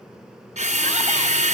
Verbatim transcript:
(no speech)